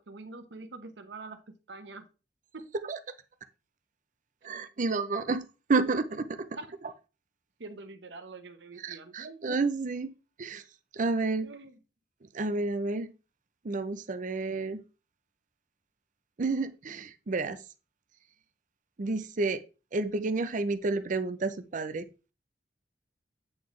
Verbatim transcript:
que Windows me dijo que cerrara las pestañas. Mi mamá. Siento literal lo que me decían. Ah, sí. A ver. A ver, a ver. Vamos a ver. Verás. Dice, el pequeño Jaimito le pregunta a su padre.